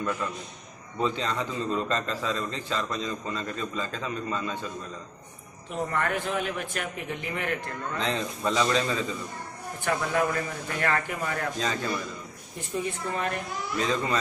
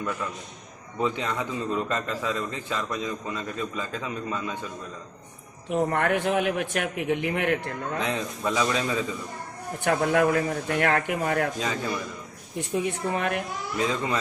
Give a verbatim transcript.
बैठा के बोलते यहाँ तो मेरे को रोका का सारे बोल के चार पांच जन फोन करके बुला के था मेरे को मारना शुरू कर लगा। तो हमारे से वाले बच्चे आपकी गली में रहते लोग? नहीं, बल्लागुड़े में रहते लोग। अच्छा, बल्लागुड़े में रहते हैं। यहाँ आके मारे आप? यहाँ आके मारे। किसको किसको मारे? मेरे को मारे।